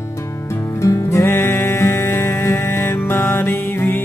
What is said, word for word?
(no speech)